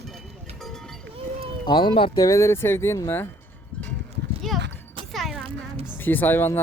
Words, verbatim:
Alınbart, develeri sevdiğin mi? Yok, pis hayvanlarmış. Pis hayvanlar.